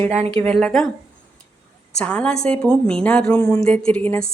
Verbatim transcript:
చేయడానికి వెళ్ళగా చాలాసేపు మీనా రూమ్ ముందే తిరిగిన